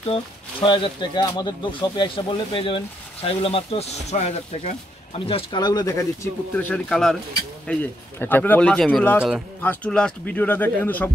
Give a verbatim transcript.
ছয় হাজার টাকা। আমাদের শপে একশো বললে পেয়ে যাবেন শাড়িগুলো মাত্র ছয় হাজার টাকা। আমি জাস্ট কালারগুলো দেখা দিচ্ছি, প্রত্যেকটা শাড়ি কালার এই যে আপনারা ফার্স্ট টু লাস্ট ভিডিওটা দেখে কিন্তু সব